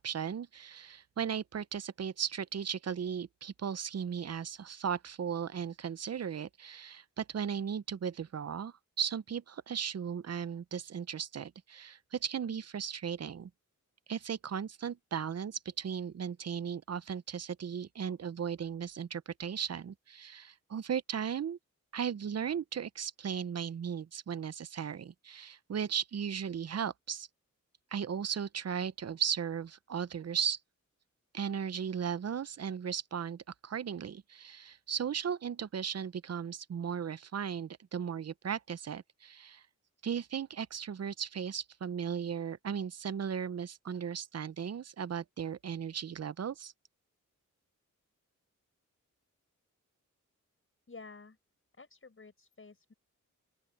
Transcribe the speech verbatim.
option. When I participate strategically, people see me as thoughtful and considerate, but when I need to withdraw, some people assume I'm disinterested, which can be frustrating. It's a constant balance between maintaining authenticity and avoiding misinterpretation. Over time, I've learned to explain my needs when necessary, which usually helps. I also try to observe others' energy levels and respond accordingly. Social intuition becomes more refined the more you practice it. Do you think extroverts face familiar, I mean, similar misunderstandings about their energy levels? Yeah, extroverts face